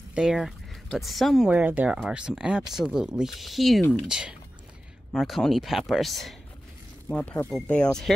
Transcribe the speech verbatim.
there, but somewhere there are some absolutely huge Marconi peppers. More purple bells. Here